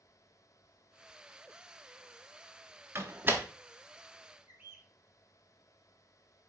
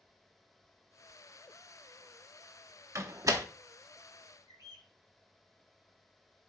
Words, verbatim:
(no speech)